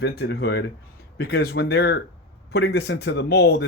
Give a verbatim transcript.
invented hood, because when they're putting this into the mold,